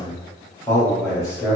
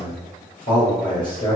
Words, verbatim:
followed by a step